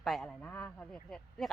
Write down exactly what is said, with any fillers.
ไปอะไรนะเขาเรียกเรียกเรียก